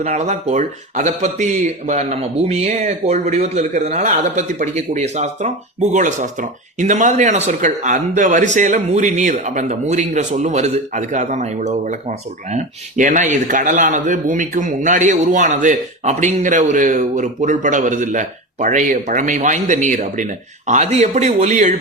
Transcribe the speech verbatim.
அதனாலதான் கோள். அதை பத்தி நம்ம பூமியே கோள் வடிவத்தில் இருக்கிறதுனால அதை பத்தி படிக்கக்கூடிய சாஸ்திரம் பூகோள சாஸ்திரம். இந்த மாதிரியான சொற்கள் அந்த வரிசையில மூரி நீர், அப்ப அந்த மூரிங்கிற சொல்லும் வருது. அதுக்காக தான் நான் இவ்வளவு விளக்கமா சொல்றேன். ஏன்னா இது கடலானது பூமிக்கும் முன்னாடியே உருவானது அப்படிங்கிற ஒரு ஒரு பொருள்பட வருது இல்ல, பழைய பழமை வாய்ந்த நீர் அப்படின்னு. அது எப்படி ஒலி எழுப்பு